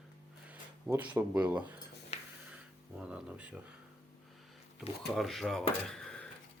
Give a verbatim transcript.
Вот что было. Вон оно все. Труха ржавая.